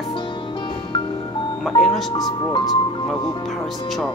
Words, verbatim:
My illness is brought, my will perish charm.